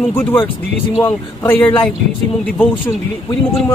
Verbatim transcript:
Mong good works, dili si mo ang prayer life, dili si mong devotion, dili pwede mo kunin mo